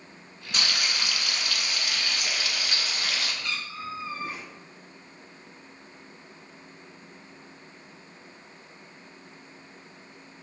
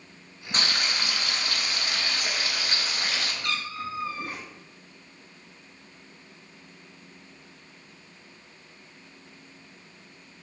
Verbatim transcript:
(no speech)